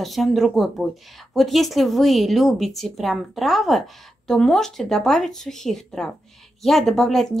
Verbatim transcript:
совсем другой будет. Вот если вы любите прям травы, то можете добавить сухих трав. Я добавлять не